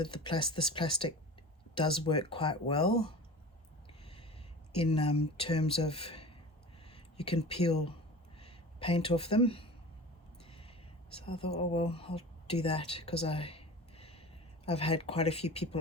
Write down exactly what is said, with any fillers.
The plas this plastic does work quite well in um, terms of you can peel paint off them. So I thought, oh well, I'll do that because I I've had quite a few people